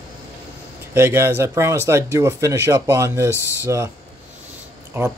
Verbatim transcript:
Hey guys, I promised I'd do a finish up on this uh, R